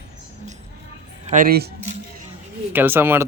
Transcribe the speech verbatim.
ಹರಿ ಕೆಲಸ ಮಾಡ್ತಾ